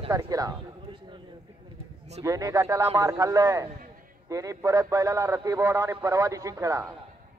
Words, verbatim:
तारखेला ज्याने गटाला मार खाल्लाय त्यांनी परत बैलाला रती बोर्ड आणि परवा दिवशी खेळा.